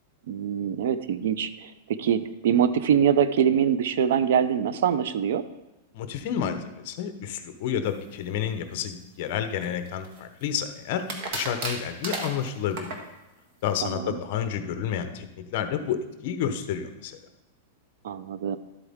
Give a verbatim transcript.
Hımm, evet, ilginç. Peki, bir motifin ya da kelimenin dışarıdan geldiği nasıl anlaşılıyor? Motifin malzemesi, üslubu ya da bir kelimenin yapısı yerel gelenekten farklıysa eğer dışarıdan geldiği anlaşılabiliyor. Daha sanatta Tamam, daha önce görülmeyen teknikler de bu etkiyi gösteriyor mesela. anladım.